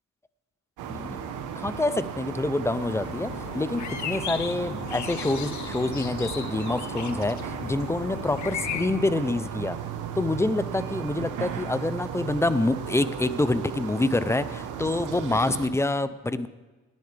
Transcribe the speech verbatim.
हाँ, कह सकते हैं कि थोड़ी बहुत डाउन हो जाती है, लेकिन कितने सारे ऐसे शोज़ शोज़ भी हैं जैसे गेम ऑफ थ्रोन्स है, जिनको उन्होंने प्रॉपर स्क्रीन पे रिलीज़ किया। तो मुझे नहीं लगता कि मुझे लगता है कि अगर ना कोई बंदा मु- एक एक दो घंटे की मूवी कर रहा है, तो वो मास मीडिया बड़ी